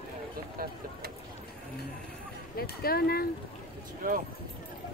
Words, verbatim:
Let's go now. Let's go.